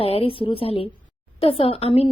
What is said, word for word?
तयारी सुरू झाली तसं आम्ही